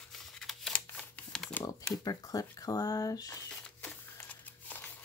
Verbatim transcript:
There's a little paper clip collage.